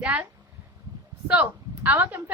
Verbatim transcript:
Yan. So, awak yang